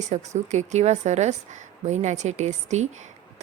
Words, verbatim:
શકશું કે કેવા સરસ બન્યા છે ટેસ્ટી।